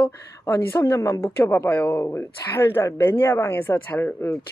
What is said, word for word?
한 이, 삼 년만 묵혀봐봐요. 잘 잘 매니아방에서 잘